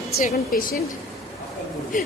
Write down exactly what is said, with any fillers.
এখন পেশেন্ট